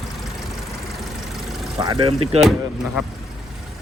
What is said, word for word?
ฝาเดิมติ๊กเกอร์เดิมนะครับ